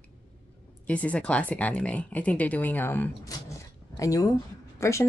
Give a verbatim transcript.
This is a classic anime. I think they're doing um a new version